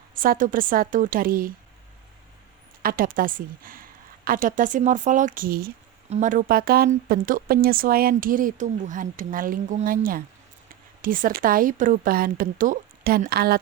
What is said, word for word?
satu persatu dari adaptasi. Adaptasi morfologi merupakan bentuk penyesuaian diri tumbuhan dengan lingkungannya, disertai perubahan bentuk dan alat